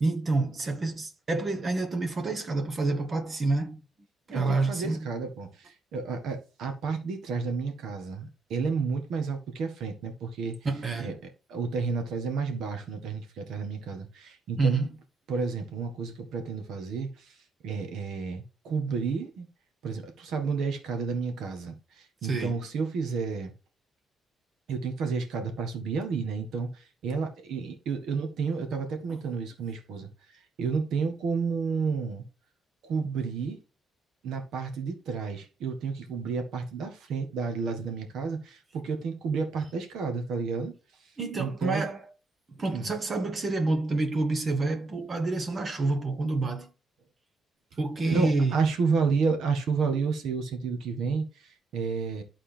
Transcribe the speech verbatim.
Então, se a pessoa, é porque ainda também falta a escada para fazer para parte de cima, né? Para Não, vai lá de fazer a cima. escada, pô. Eu- A, a- a parte de trás da minha casa, ele é muito mais alto do que a frente, né? Porque É. é, é, o terreno atrás é mais baixo, no terreno que fica atrás da minha casa. Então, Uhum. por exemplo, uma coisa que eu pretendo fazer é, é cobrir, por exemplo, tu sabe onde é a escada da minha casa. Então, Sei. se eu fizer eu tenho que fazer a escada para subir ali, né? Então, ela, e- eu, eu não tenho, eu estava até comentando isso com minha esposa, eu não tenho como cobrir na parte de trás, eu tenho que cobrir a parte da frente da área de lazer da minha casa, porque eu tenho que cobrir a parte da escada, tá ligado? Então, Então, mas pronto, hum, sa- sabe o que seria bom também tu observar é pô, a direção da chuva, pô, quando bate. Porque não, a chuva ali, a chuva ali, eu sei o sentido que vem,